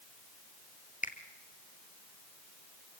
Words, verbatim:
(no speech)